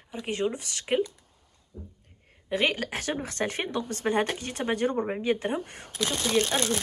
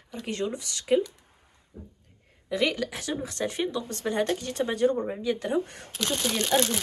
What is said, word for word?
راه كيجيو نفس الشكل غير الاحجام مختلفين. دونك بالنسبه لهذا كيجي الثمن ديالو أربعمية درهم. وشوفوا لي الارجل